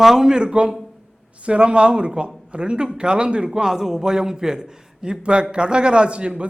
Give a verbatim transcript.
மாவும் இருக்கும், சிரமாகவும் இருக்கும், ரெண்டும் கலந்து இருக்கும். அது உபயம் பேர். இப்போ கடகராசி என்பது